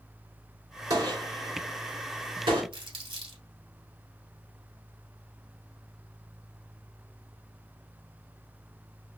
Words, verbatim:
(no speech)